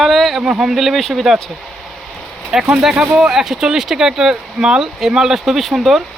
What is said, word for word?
এবং home delivery সুবিধা আছে। এখন দেখাবো একশো চল্লিশ টাকা একটা মাল। এই মালটা খুবই সুন্দর।